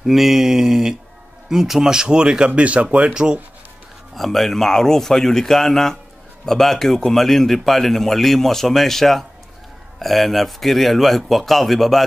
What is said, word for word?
ni mtu mashuhuri kabisa kwetu ambaye ni maarufu, ajulikana. Babake yuko Malindi pale, ni mwalimu asomesha. E, nafikiri aliwahi kuwa kadhi babake.